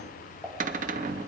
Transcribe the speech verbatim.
(no speech)